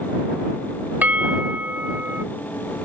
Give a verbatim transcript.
(no speech)